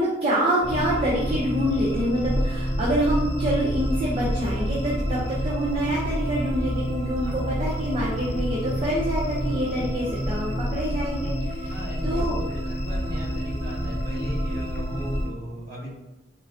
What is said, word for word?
क्या क्या तरीके ढूंढ लेते हैं, मतलब अगर हम चलो इनसे बच जाएंगे तो तब तक तो वो नया तरीका ढूंढ लेंगे, क्योंकि उनको पता है कि मार्केट में ये तो फैल जाएगा कि ये तरीके से तो हम पकड़े जाएंगे। तो